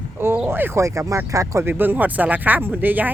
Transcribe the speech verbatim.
โอ้ยข่อยกับมาคักข่อยไปเบิ่งฮอดสารคามพุ่นเด้ยาย